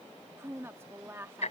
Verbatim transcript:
Grown-ups will laugh at